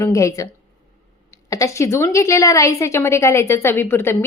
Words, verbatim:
घ्यायचं. आता शिजवून घेतलेला राईस याच्यामध्ये घालायचा चवीपुरतं